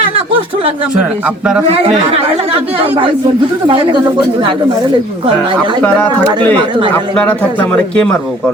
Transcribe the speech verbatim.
না কষ্ট লাগছে আপনারা থাকলে আপনারা থাকলে আপনারা থাকলে আমারে কে মারবো